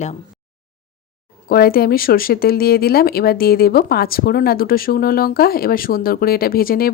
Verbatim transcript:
দিলাম। কড়াইতে আমি সরষের তেল দিয়ে দিলাম। এবার দিয়ে দেব পাঁচ ফোড়ন আর দুটো শুকনো লঙ্কা। এবার সুন্দর করে এটা ভেজে নেব।